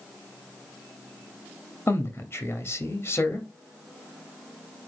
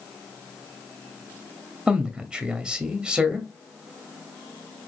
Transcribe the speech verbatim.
From the country, I see, sir.